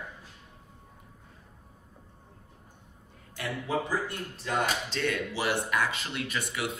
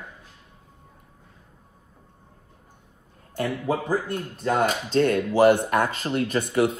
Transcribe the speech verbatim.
And what Brittany uh, did was actually just go through